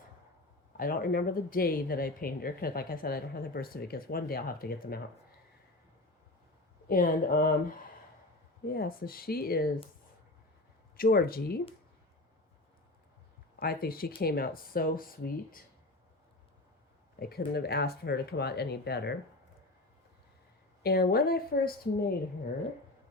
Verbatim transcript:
I don't remember the day that I paid her, because like I said, I don't have the birth certificates. One day I'll have to get them out. And, um, yeah, so she is Georgie. I think she came out so sweet. I couldn't have asked for her to come out any better. And when I first made her,